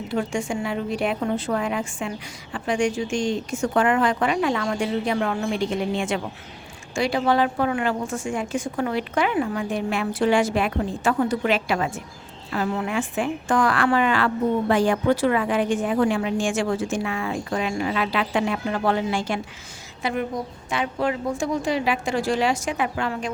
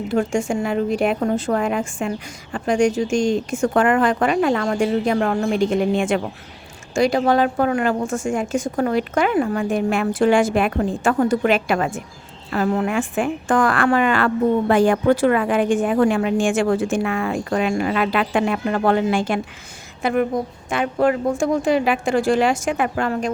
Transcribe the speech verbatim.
ধরতেছেন না, রুগীরা এখনও শোয়ায় রাখছেন, আপনাদের যদি কিছু করার হয় করেন, নাহলে আমাদের রুগী আমরা অন্য মেডিকেলে নিয়ে যাব। তো এটা বলার পর ওনারা বলতেছে যে আর কিছুক্ষণ ওয়েট করেন, আমাদের ম্যাম চলে আসবে এখনই। তখন দুপুর একটা বাজে আমার মনে আছে। তো আমার আব্বু ভাইয়া প্রচুর রাগারাগি যে এখনই আমরা নিয়ে যাব, যদি না ই করেন, ডাক্তার নেই আপনারা বলেন নাই কেন। তারপর তারপর বলতে বলতে ডাক্তারও চলে আসছে। তারপর আমাকে